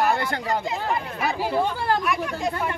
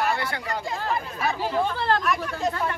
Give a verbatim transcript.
ఆవేశం కాదు